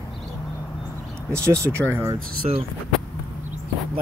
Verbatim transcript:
It's just the tryhards. So